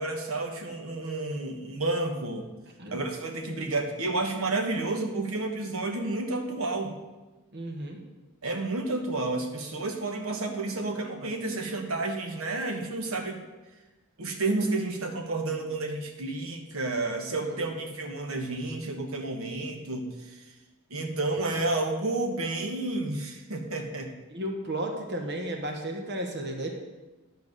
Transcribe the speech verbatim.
Agora salte um, um, um banco. Agora você vai ter que brigar. E eu acho maravilhoso porque é um episódio muito atual. Uhum. É muito atual. As pessoas podem passar por isso a qualquer momento. Essas chantagens, né? A gente não sabe os termos que a gente está concordando quando a gente clica, se tem alguém filmando a gente a qualquer momento. Então é algo bem. E o plot também é bastante interessante, né?